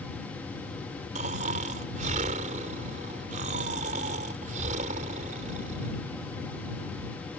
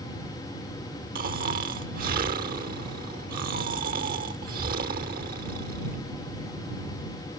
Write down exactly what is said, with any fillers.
(no speech)